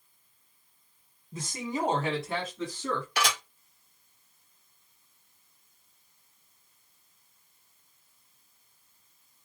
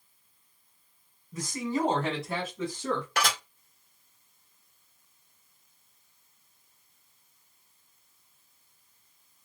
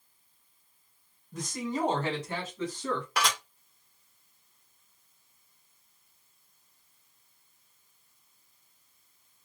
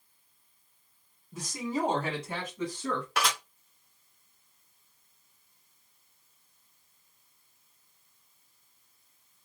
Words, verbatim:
The seigneur had attached the serf